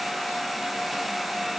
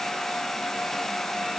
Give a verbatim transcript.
(no speech)